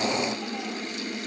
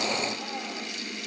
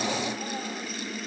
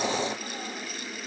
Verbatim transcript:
(no speech)